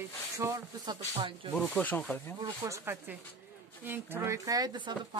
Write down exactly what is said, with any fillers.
Чор двести пятьдесят. Бурукош он хати. Бурукош хати. این ترویکای دویست و